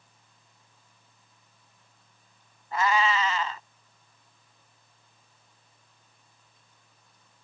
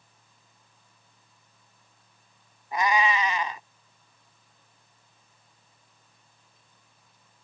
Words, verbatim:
(no speech)